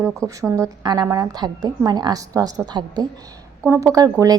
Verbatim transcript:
খুব সুন্দর আনামানা থাকবে, মানে আস্তে আস্তে থাকবে, কোনো প্রকার গলে